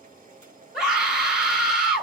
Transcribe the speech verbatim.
(no speech)